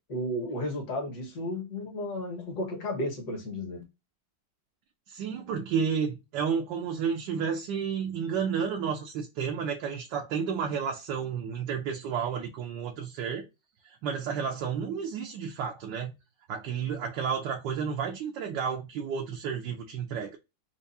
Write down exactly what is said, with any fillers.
o, o resultado disso numa, em qualquer cabeça, por assim dizer. Sim, porque é um, como se a gente estivesse enganando o nosso sistema, né? Que a gente está tendo uma relação interpessoal ali com um outro ser, mas essa relação não existe de fato, né? Aquele, aquela outra coisa não vai te entregar o que o outro ser vivo te entrega.